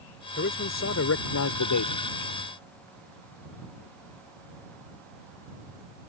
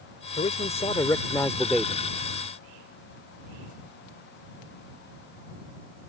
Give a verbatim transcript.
Charisma sought a recognizable data.